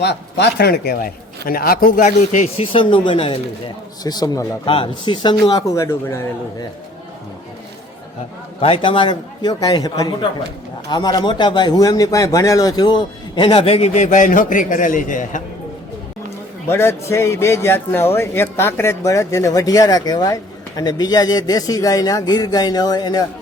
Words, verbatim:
પાથરણ કહેવાય અને આખું ગાડું છે સીસમનું બનાવેલું છે. સીસમનો લાકડો? હા, સીસમનું આખું ગાડું બનાવેલું છે. ભાઈ તમારે કયો કાંઈ? અમારા મોટા ભાઈ, હું એમની પાસે ભણેલો છું, એના ભેગી બે ભાઈ નોકરી કરેલી છે. બળદ છે એ બે જાતના હોય, એક કાંકરેજ બળદ જેને વઢિયારા કહેવાય, અને બીજા જે દેશી ગાયના ગીર ગાયના હોય એને